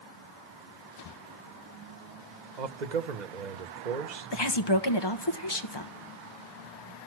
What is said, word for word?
Off the government land, of course. But has he broken it off with her, she thought?